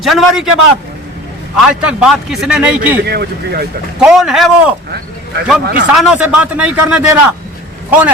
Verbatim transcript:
जनवरी के बाद आज तक बात किसने नहीं की? कौन है वो जो किसानों से बात नहीं करने दे रहा?